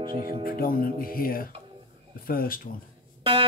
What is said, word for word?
So you can predominantly hear the first one.